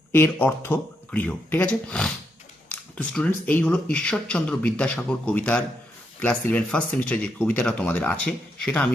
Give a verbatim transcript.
এর অর্থ গৃহ। ঠিক আছে, তো স্টুডেন্টস এই হলো ঈশ্বরচন্দ্র বিদ্যাসাগর কবিতার ক্লাস ইলেভেন ফার্স্ট সেমিস্টারে যে কবিতাটা তোমাদের আছে সেটা আমি